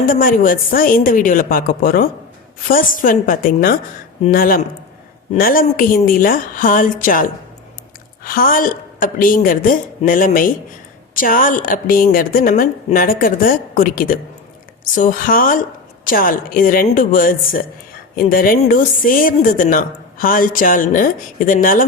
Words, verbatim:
அந்த மாதிரி வேர்ட்ஸ் தான் இந்த வீடியோவில் பார்க்க போகிறோம். ஃபர்ஸ்ட் ஒன் பார்த்திங்கன்னா நலம். நலம்க்கு ஹிந்தியில் ஹால் சால். ஹால் அப்படிங்கிறது நிலைமை, சால் அப்படிங்கிறது நம்ம நடக்கிறத குறிக்குது. ஸோ ஹால் சால் இது ரெண்டு வேர்ட்ஸு, இந்த ரெண்டும் சேர்ந்ததுன்னா ஹால் சால்னு இது நலம்